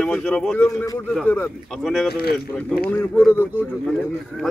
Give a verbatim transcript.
Не може працювати? А коли ви ж проєктували?